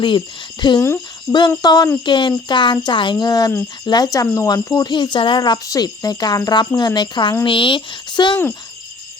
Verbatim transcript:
ถึงเบื้องต้นเกณฑ์การจ่ายเงินและจำนวนผู้ที่จะได้รับสิทธิ์ในการรับเงินในครั้งนี้ซึ่ง